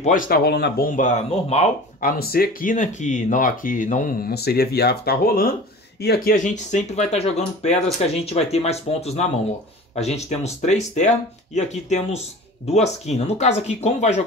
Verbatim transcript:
Pode estar rolando a bomba normal, a não ser aqui, né, que não, aqui não, não seria viável estar rolando. E aqui a gente sempre vai estar jogando pedras que a gente vai ter mais pontos na mão, ó. A gente temos três ternos e aqui temos duas quinas. No caso aqui, como vai jogar